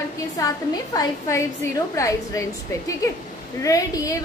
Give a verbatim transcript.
के साथ में five five zero price range पे, ठीक है। रेड ये